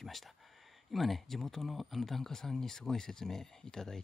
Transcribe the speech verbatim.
きました。今ね、地元のあの檀家さんにすごい説明いただい